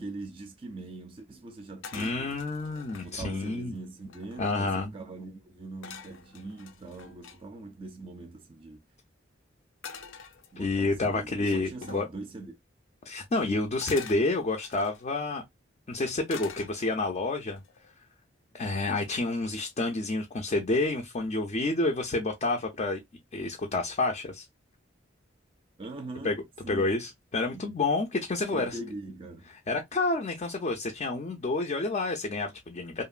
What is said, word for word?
aqueles Discman. Não sei se você já tinha. Hum, botava sim. o CDzinho assim dentro, uhum. você ficava ali ouvindo quietinho e tal. Eu gostava muito desse momento assim de. E dava aquele. Só tinha, sei lá, dois C D. Não, e o do C D eu gostava. Não sei se você pegou, porque você ia na loja. É, aí tinha uns standzinhos com C D e um fone de ouvido, e você botava pra escutar as faixas. Uhum, tu pegou, tu pegou isso? Era muito bom, porque tipo, você falou, era, peguei, era caro, né? Então você falou, você tinha um, dois, e olha lá, você ganhava tipo de